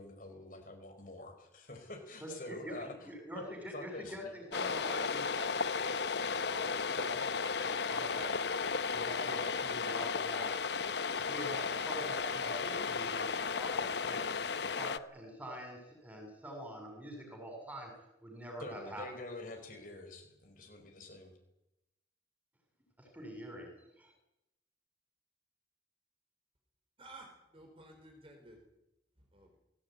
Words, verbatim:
uh, like I want more. so, you're, uh, you're, you're suggesting and science and so on, music of all time would never so have happened. They only had two ears and just wouldn't be the same. That's pretty eerie. Ah, no pun intended. Oh.